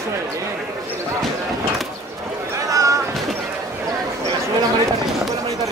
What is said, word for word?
Sube la manita arriba, sube la manita arriba.